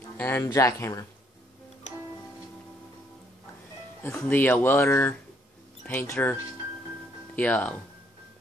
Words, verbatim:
and jackhammer. And the uh, welder, painter, the uh,